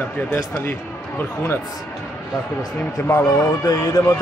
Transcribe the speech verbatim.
Pijedestal i vrhunac, tako da snimite malo ovde i idemo